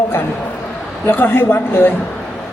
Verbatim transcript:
กันแล้วก็ให้วัดเลย